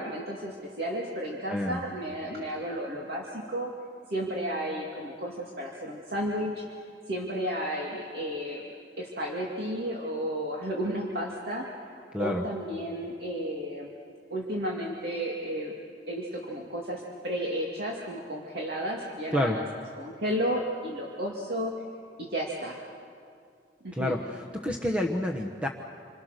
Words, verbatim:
Momentos especiales, pero en casa Mm. me me hago lo lo básico. Siempre hay como cosas para hacer un sándwich, siempre hay, eh, espagueti o alguna pasta, o Claro. también, eh, últimamente, eh, he visto como cosas prehechas, como congeladas, que ya nada Claro. más los congelo y lo cozo y ya está. Claro. Ujú. ¿Tú crees que hay alguna venta